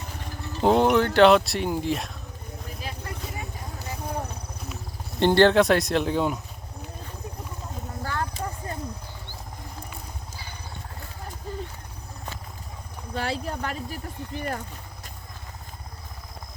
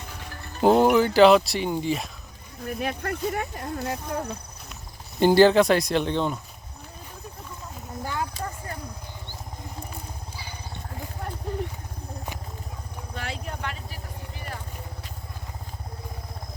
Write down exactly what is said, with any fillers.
ওইটা হচ্ছে ইন্ডিয়া। ইন্ডিয়ার কাছে আইসি আর কেমন বাড়ির যেতে